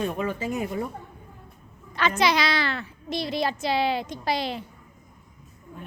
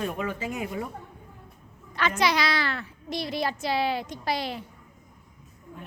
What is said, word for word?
이걸로 땡해 이걸로? 아짜 하 디브리 아짜 틱배